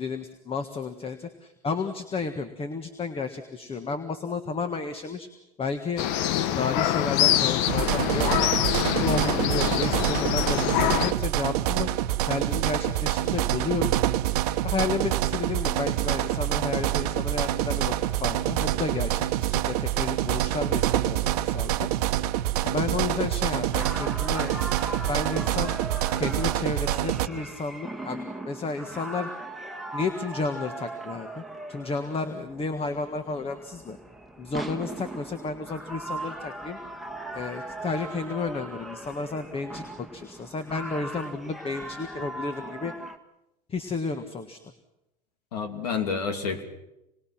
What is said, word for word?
dediğimiz milestone interneti. Ben bunu cidden yapıyorum. Kendim cidden gerçekleştiriyorum. Ben bu basamağı tamamen yaşamış. Belki nadir şeylerden hayallerimi gerçekleştirmek oluyor. Hayallerimi istediğim gibi belki ben insanların hayalleri, insanların hayatından da vakit farklı. Hem de gerçekleştirmek, teknolojik buluşlar da istediğim ben o yüzden şey yaptım. Ben insan kendini çevresinde tüm insanlık, yani mesela insanlar niye tüm canlıları takmıyor abi? Tüm canlılar, diyelim hayvanlar falan önemsiz mi? Biz onları nasıl takmıyorsak ben de o zaman tüm insanları takmayayım. Ee, sadece kendime önemliyorum. İnsanlar zaten bencil bakış açısına. Sen ben de o yüzden bunda bencillik yapabilirdim gibi hissediyorum sonuçta. Abi ben de aşağı